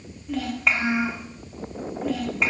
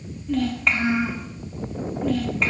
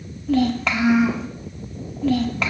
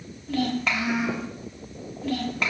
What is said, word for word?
Mecca, Mecca.